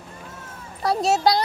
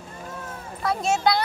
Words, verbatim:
Banjir banget.